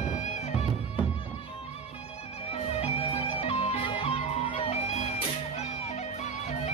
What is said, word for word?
(no speech)